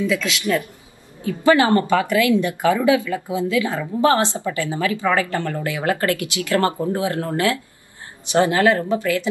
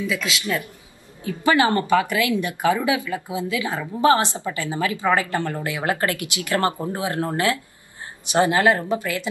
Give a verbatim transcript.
இந்த கிருஷ்ணர் இப்போ நாம் பார்க்குற இந்த கருட விளக்கு வந்து நான் ரொம்ப ஆசைப்பட்டேன் இந்த மாதிரி ப்ராடக்ட் நம்மளுடைய விளக்கடைக்கு சீக்கிரமாக கொண்டு வரணும்னு. ஸோ அதனால் ரொம்ப பிரயத்தனம்